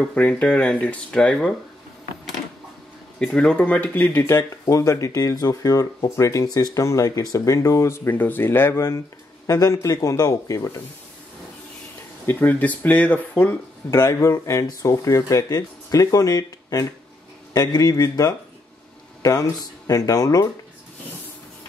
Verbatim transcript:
printer and its driver. It will automatically detect all the details of your operating system, like it's a Windows, Windows eleven, and then click on the OK button. It will display the full driver and software package. Click on it and agree with the terms and download.